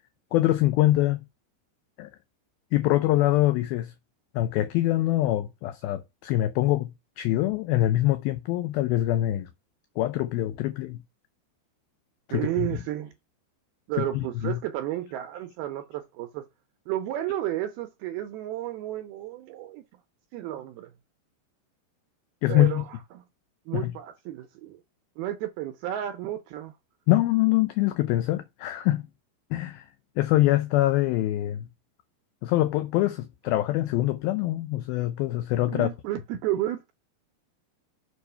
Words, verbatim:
cuatro cincuenta. Y por otro lado dices, aunque aquí gano, hasta si me pongo chido, en el mismo tiempo tal vez gane el cuádruple o triple. ¿Qué te Sí, parece? sí. Pero Sí, pues es que también cansan otras cosas. Lo bueno de eso es que es muy, muy, muy, muy fácil, hombre. es muy Pero fácil. muy Ay, fácil, sí. No hay que pensar mucho. no, no, no tienes que pensar. Eso ya está de... Eso lo pu- puedes trabajar en segundo plano, o sea, puedes hacer Sí, otras. prácticamente.